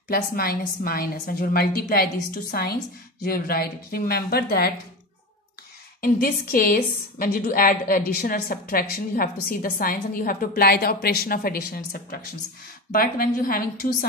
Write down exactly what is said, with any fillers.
plus minus minus. When you multiply these two signs, you will write it. Remember that in this case, when you do add addition or subtraction, you have to see the signs and you have to apply the operation of addition and subtractions. But when you're having two signs,